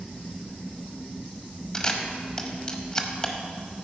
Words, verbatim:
(no speech)